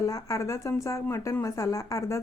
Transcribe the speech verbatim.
अर्धा चमचा मटन मसाला, अर्धा